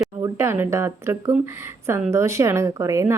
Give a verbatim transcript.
ഡൗട്ടാണ് കേട്ടോ. അത്രക്കും സന്തോഷമാണ്. കുറേ